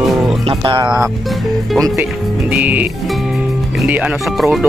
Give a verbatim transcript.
So, napakunti, hindi hindi ano sa crudo.